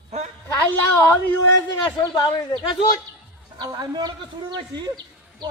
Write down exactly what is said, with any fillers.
কাল আমি উড়েছে গাছ বারো গাছ আমি অনেক ছুটে রয়েছি